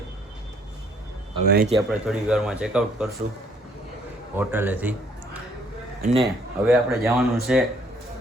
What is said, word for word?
હવે અહીંથી આપણે થોડી વારમાં ચેકઆઉટ કરશું હોટલેથી, અને હવે આપણે જવાનું છે